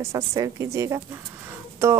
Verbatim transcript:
साथ शेयर कीजिएगा। तो